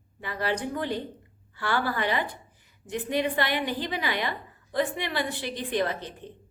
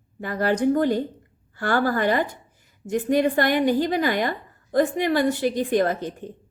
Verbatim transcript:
नागार्जुन बोले, हाँ महाराज, जिसने रसायन नहीं बनाया उसने मनुष्य की सेवा की थी।